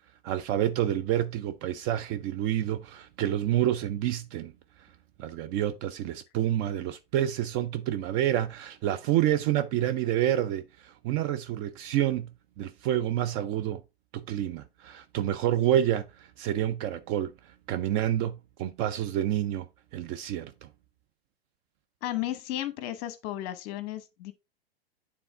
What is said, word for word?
alfabeto del vértigo paisaje diluido que los muros embisten. Las gaviotas y la espuma de los peces son tu primavera, la furia es una pirámide verde, una resurrección del fuego más agudo, tu clima. Tu mejor huella sería un caracol, caminando con pasos de niño el desierto. Amé siempre esas poblaciones di-